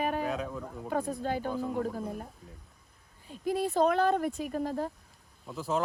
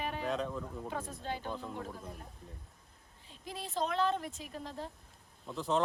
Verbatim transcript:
വേറെ പ്രോസസ്ഡ് ആയിട്ടൊന്നും കൊടുക്കുന്നില്ല. പിന്നെ ഈ സോളാർ വെച്ചേക്കുന്നത്